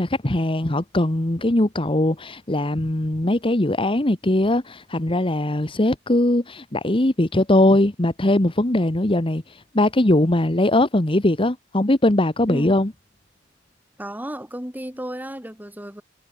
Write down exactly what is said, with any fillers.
khách hàng họ cần cái nhu cầu làm mấy cái dự án này kia á, thành ra là sếp cứ đẩy việc cho tôi. Mà thêm một vấn đề nữa, dạo này ba cái vụ mà lay off và nghỉ việc á, không biết bên bà có bị Ừ. không? Có, ở công ty tôi á, đợt vừa rồi